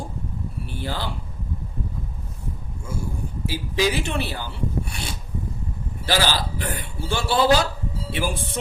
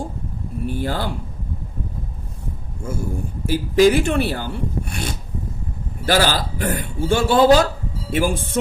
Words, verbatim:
নিয়াম। এই পেরিটোনিয়াম দ্বারা উদর গহ্বর এবং